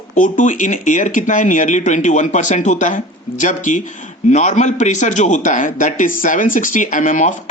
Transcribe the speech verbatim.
O two in air कितना है, nearly twenty one percent होता है, जबकि नॉर्मल प्रेशर जो होता है that is seven sixty M M of